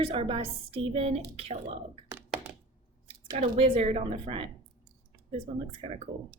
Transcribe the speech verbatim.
are by Stephen Kellogg. It's got a wizard on the front. This one looks kind of cool.